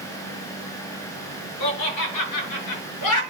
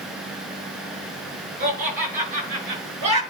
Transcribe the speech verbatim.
(no speech)